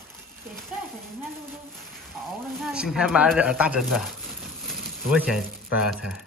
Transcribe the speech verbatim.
给晒晒，你看这不都熬了？你看。今天买了点大针的，多少钱？白芽菜。